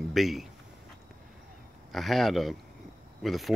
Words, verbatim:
B. I had a, with a